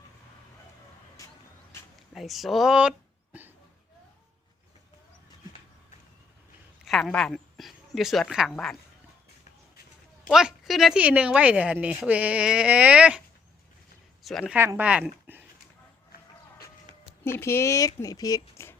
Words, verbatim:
ไล่สดข้างบ้านอยู่สวนข้างบ้านโอ้ยคือนาทีหนึ่งไว้เดี๋ยวนี้เว้ยสวนข้างบ้านนี่พริกนี่พริก